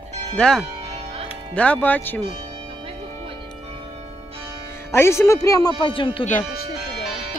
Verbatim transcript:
Да. Да, бачимо. А если мы прямо пойдем туда? Нет, пошли туда.